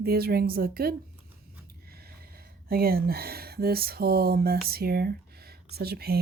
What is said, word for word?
These rings look good. Again, this whole mess here, such a pain.